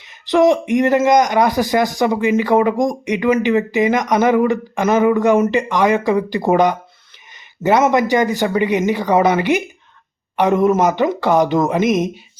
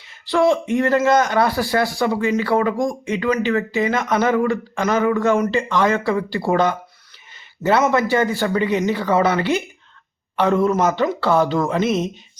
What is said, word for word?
so, ఈ విధంగా రాష్ట్ర శాసనసభకు ఎన్నికవుటకు ఎటువంటి వ్యక్తి అయినా అనర్హుడు అనర్హుడుగా ఉంటే ఆ యొక్క వ్యక్తి కూడా గ్రామ పంచాయతీ సభ్యుడికి ఎన్నిక కావడానికి అర్హులు మాత్రం కాదు అని